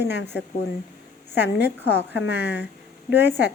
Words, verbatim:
นามสกุลสำนึกขอขมาด้วยศรัท